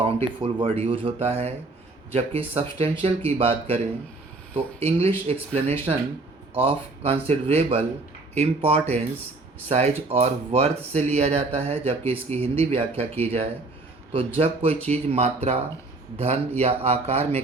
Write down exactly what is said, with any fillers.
काउंटीफुल word use होता है, जबकि सब्सटेंशियल की बात करें तो English explanation of considerable, importance, size और वर्थ से लिया जाता है, जबकि इसकी हिंदी व्याख्या की जाए तो जब कोई चीज़ मात्रा, धन या आकार में